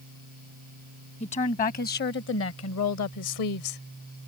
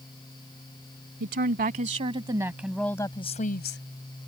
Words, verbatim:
He turned back his shirt at the neck and rolled up his sleeves.